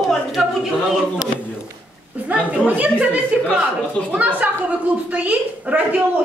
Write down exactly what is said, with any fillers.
За будівництвом. Знаєте, мені це не цікавить. У нас шаховий клуб стоїть, радіологія.